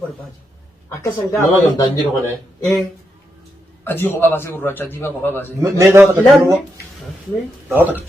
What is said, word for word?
Berbaji. Akas anda. Mana yang tanjir kau ni? Eh. Aji kau apa sih urut? Aji apa kau apa sih? Me, me dah tak terima. Me. Dah tak.